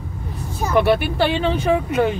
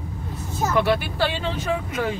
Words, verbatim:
Kagatin tayo ng short, Lloyd.